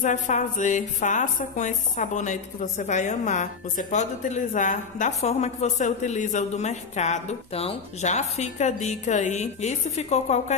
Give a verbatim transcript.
vai fazer, faça com esse sabonete que você vai amar. Você pode utilizar da forma que você utiliza o do mercado. Então, já fica a dica aí. E se ficou qualquer